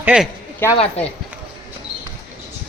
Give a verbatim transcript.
हे क्या बात है,